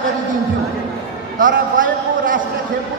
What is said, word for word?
गरिदिन्थ्यो तर भएको राष्ट्रिय खेलकुद